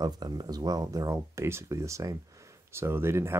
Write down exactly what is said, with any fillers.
of them as well. They're all basically the same. So they didn't have